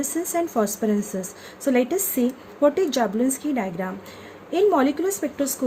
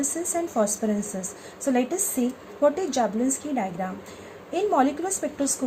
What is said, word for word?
and phosphorescence. So let us see what is Jabloinski diagram. In molecular spectroscopy,